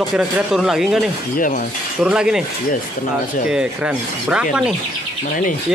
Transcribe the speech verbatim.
Kira-kira turun lagi nggak nih? Iya mas. Turun lagi nih? Yes, tenang aja. Oke, keren. Berapa nih? Mana ini?